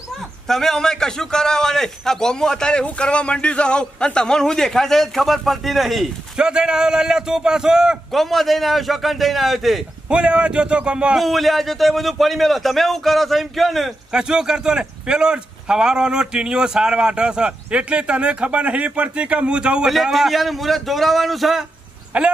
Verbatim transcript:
તમે અમે કશું કરાવવા નહીં. આ ગામમાં અત્યારે હું કરવા માંડ્યું છે હોવ અને તમને હું દેખાય છે ખબર પડતી નહીં. શું થઈને આવ્યો લાલ્યા તું પાછો? ગામમાં જઈને આવ્યો, શોકન જઈને આવ્યો તે. હું લેવા જોતો ગામમાં? હું લેવા જોતો એ બધું પડી મેલો. તમે શું કરો છો એમ કયો ને? કશું કરતો ને. પેલો હવારોનો ટીણીઓ સાર વાઢો છે એટલે તને ખબર નહીં પડતી કે હું જવું ટીણીયાનું મુહૂર્ત જોવરાવાનું છે.